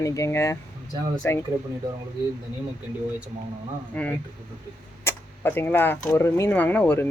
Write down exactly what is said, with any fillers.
பண்ணிக்கங்க. சேனலை சப்ஸ்கிரைப் பண்ணிட்டு வரவங்களுக்கு இந்த நீமக்கண்டி ஓஎச்எம் வாங்கினாங்கன்னா பார்த்தீங்களா, ஒரு மீன் வாங்கினா ஒரு